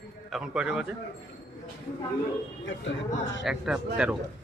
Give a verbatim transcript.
এখন কয়টা বাজে? একটা একটা তেরো।